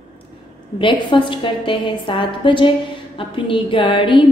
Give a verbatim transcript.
breakfast करते हैं सात बजे अपनी गाड़ी